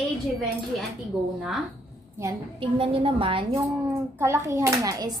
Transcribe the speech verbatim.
Givenchy Antigona. Yan, tingnan nyo naman, yung kalakihan niya is